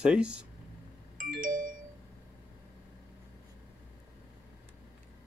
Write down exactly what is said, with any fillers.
seis.